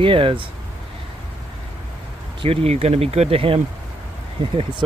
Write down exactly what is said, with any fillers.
He is. Cutie, you gonna be good to him? So